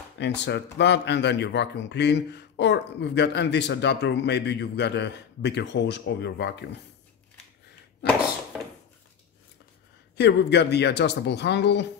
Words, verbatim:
insert that, and then your vacuum clean. Or we've got, and this adapter, maybe you've got a bigger hose of your vacuum. Nice. Here we've got the adjustable handle.